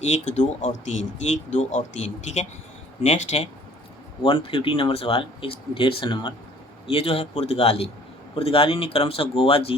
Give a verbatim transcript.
एक दो और तीन, एक दो और तीन, ठीक है। नेक्स्ट है वन फिफ्टी नंबर सवाल, एक डेढ़ सौ नंबर। ये जो है पुर्तगाली पुर्तगाली ने क्रमशः गोवा जीत